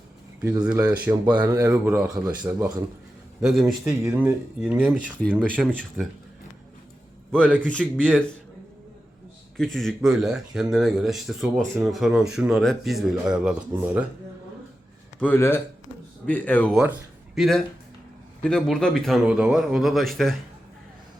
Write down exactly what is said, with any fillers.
Bir kızıyla yaşayan bayanın evi bura arkadaşlar. Bakın. Ne demişti? yirmi yirmiye mi çıktı? yirmi beşe mi çıktı? Böyle küçük bir yer. Küçücük böyle kendine göre işte sobasını falan şunları hep biz böyle ayarladık bunları. Böyle bir ev var. Bir de bir de burada bir tane oda var. Oda da işte